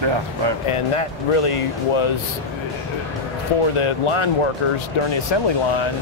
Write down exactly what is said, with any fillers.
Yeah, right. And that really was for the line workers during the assembly line.